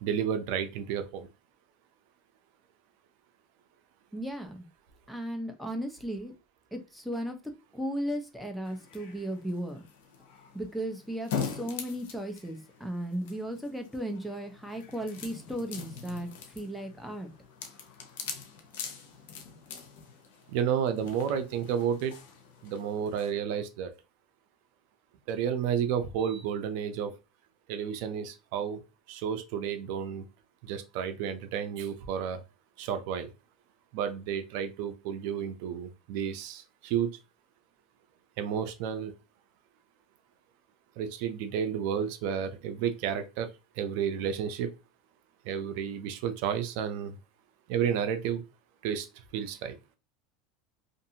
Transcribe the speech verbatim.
delivered right into your home. Yeah, and honestly, it's one of the coolest eras to be a viewer because we have so many choices and we also get to enjoy high quality stories that feel like art. You know, the more I think about it, the more I realize that the real magic of whole golden age of television is how shows today don't just try to entertain you for a short while, but they try to pull you into these huge emotional, richly detailed worlds where every character, every relationship, every visual choice, and every narrative twist feels like